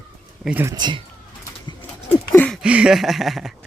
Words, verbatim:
এই তো হচ্ছে